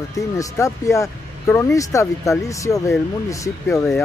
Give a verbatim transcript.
Martínez Tapia, cronista vitalicio del municipio de